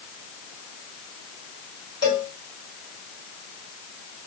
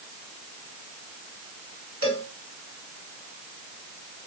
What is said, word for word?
(no speech)